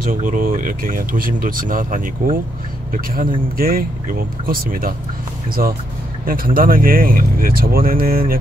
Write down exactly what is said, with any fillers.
적으로 이렇게 그냥 도심도 지나다니고 이렇게 하는 게 이번 포커스입니다. 그래서 그냥 간단하게 이제 저번에는